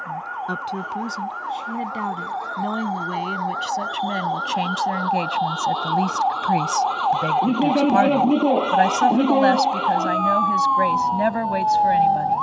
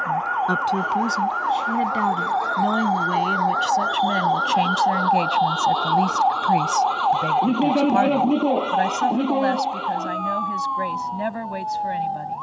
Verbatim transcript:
Up to the present, she had doubted, knowing the way in which such men will change their engagements at the least caprice. I begged the Duke's pardon, but I suffer the less because I know his Grace never waits for anybody.